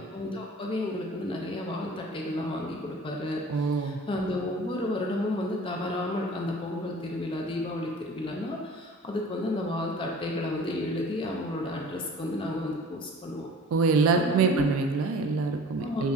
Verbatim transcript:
வந்து அப்பவே எங்களுக்கு வந்து நெறைய வாழ்த்தட்டைகள்லாம் வாங்கி குடுப்பாரு. ஓ! அந்த ஒவ்வொரு வருடமும் வந்து தவறாமல் அந்த பொங்கல் திருவிழா, தீபாவளி திருவிழான்னா, அதுக்கு வந்து அந்த வாழ்த்து அட்டைகள வந்து எழுதி அவங்களோட அட்ரஸ்க்கு வந்து நாங்க வந்து போஸ்ட் பண்ணுவோம். ஓ! எல்லாருக்குமே பண்ணுவீங்களா? எல்லாருக்குமே. ஆமா. எல்